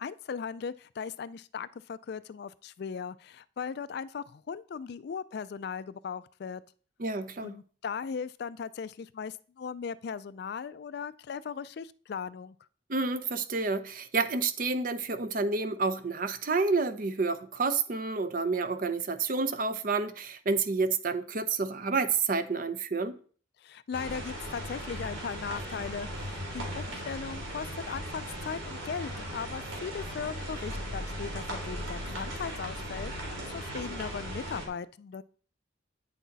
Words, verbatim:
Einzelhandel, da ist eine starke Verkürzung oft schwer, weil dort einfach rund um die Uhr Personal gebraucht wird. Ja, Und klar. da hilft dann tatsächlich meist nur mehr Personal oder clevere Schichtplanung. Mhm, verstehe. Ja, entstehen denn für Unternehmen auch Nachteile wie höhere Kosten oder mehr Organisationsaufwand, wenn sie jetzt dann kürzere Arbeitszeiten einführen? Leider gibt es tatsächlich ein paar Nachteile. Die Umstellung kostet anfangs Zeit und Geld, aber viele Firmen berichten dann später von weniger Krankheitsausfällen und zufriedeneren Mitarbeitenden.